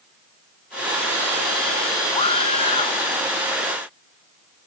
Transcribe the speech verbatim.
(no speech)